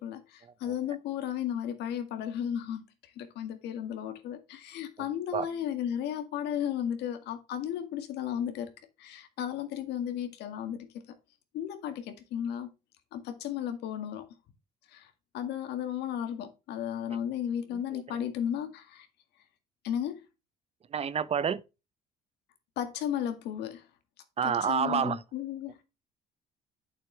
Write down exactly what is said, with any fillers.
இருக்கும்ல. அது வந்து ஆமாங்க. பூராவே இந்த மாரி பழைய பாடல்கள்லாம் வந்துட்டே இருக்கும். இந்த பேருந்துல ஓடுறது. அந்த கண்டிப்பா. மாரி எனக்கு நெறையா பாடல்கள் வந்துட்டு அ அதில பிடிச்சதெல்லாம் வந்துட்டு இருக்கு. நான் அதெல்லாம் திருப்பி வந்து வீட்லலாம் வந்துட்டு கேட்பேன். இந்த பாட்டு கேட்டுருக்கீங்களா? அ பச்ச மல்ல பூவுன்னு வரும். அது அது ரொம்ப நல்லாயிருக்கும். அத அத நான் வந்து எங்க வீட்ல வந்து அன்னைக்கு பாடிட்டு இருந்தேன்னா என்னங்க? என்ன என்ன பாடல்? பச்ச மல்ல பூவு. ஆ, பச்ச மல்ல ஆமாமா. பூவு